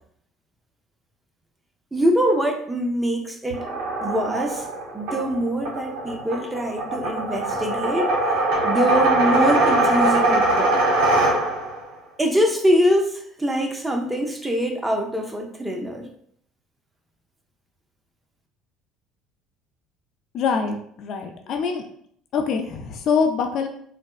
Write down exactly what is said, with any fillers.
You know what makes it worse? The more that people try to investigate, the more confusing it gets. It just feels like something straight out of a thriller. Right, right. I mean, okay, so buckle